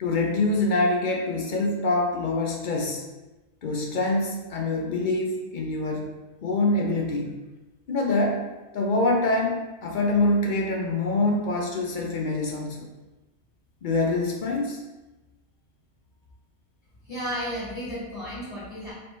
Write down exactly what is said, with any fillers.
to reduce navigate to self-talk, lower stress, to strengths and your belief in your own ability. You know that the overtime affordable created more positive self-images also. Do you agree with these points? Yeah, I agree that point what you have